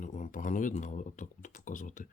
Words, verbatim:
Вам погано видно, але отак буду показувати.